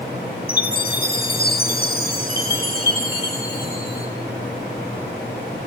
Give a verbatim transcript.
(no speech)